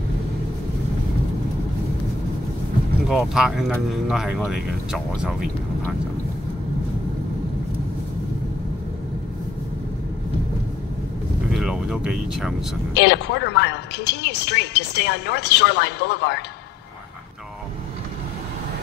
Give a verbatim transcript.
嗰個 park 應該應該喺我哋嘅左手邊嘅 park 就。呢條路都幾暢順。In a quarter mile, continue straight to stay on North Shoreline Boulevard.